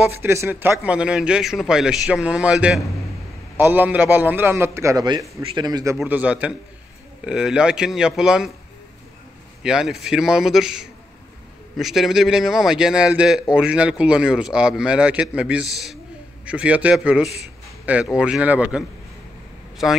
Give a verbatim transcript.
Hava filtresini takmadan önce şunu paylaşacağım. Normalde allandıra ballandıra anlattık arabayı. Müşterimiz de burada zaten. E, lakin yapılan yani firma mıdır, müşteri midir bilemiyorum ama genelde orijinal kullanıyoruz abi. Merak etme, biz şu fiyata yapıyoruz. Evet, orijinale bakın. Sanki